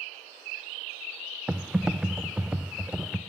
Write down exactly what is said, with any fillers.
(no speech)